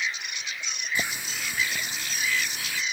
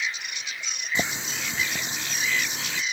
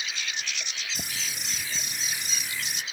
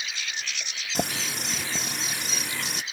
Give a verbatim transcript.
(no speech)